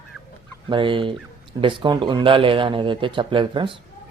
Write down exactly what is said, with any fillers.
మరి డిస్కౌంట్ ఉందా లేదా అనేది అయితే చెప్పలేదు ఫ్రెండ్స్.